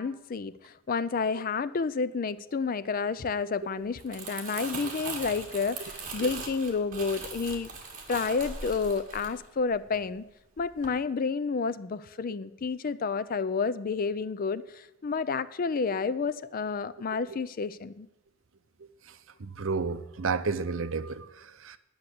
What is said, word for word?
seat. Once I had to sit next to my crush as a punishment, and I behaved like a blinking robot. He tried to ask for a pen, but my brain was buffering. Teacher thought I was behaving good, but actually I was uh, malfusion. Bro, that is relatable.